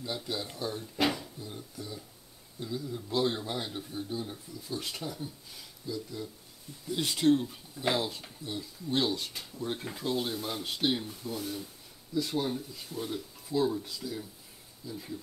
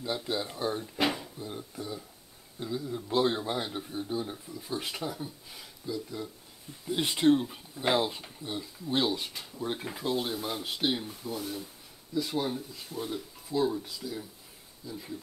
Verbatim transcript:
not that hard, but it, uh, it, it'd blow your mind if you're doing it for the first time. But uh, these two valves, uh, wheels, were to control the amount of steam going in. This one is for the forward steam, and if you